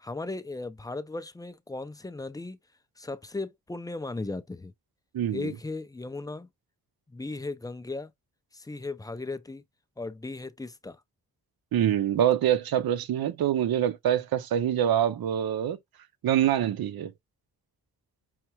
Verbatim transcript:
हमारे अ, भारतवर्ष में कौन से नदी सबसे पुण्य माने जाते हैं? एक हम्म। है यमुना, बी है गंगा, सी है भागीरथी और डी है तीस्ता। हम्म, बहुत ही अच्छा प्रश्न है। तो मुझे लगता है इसका सही जवाब अ, गंगा नदी है।